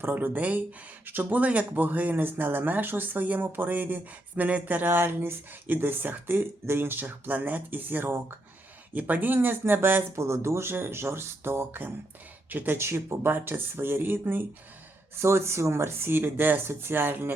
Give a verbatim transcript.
про людей, що були як богини, знали меж у своєму пориві змінити реальність і досягти до інших планет і зірок. І падіння з небес було дуже жорстоким. Читачі побачать своєрідний соціум Марсі, де соціальний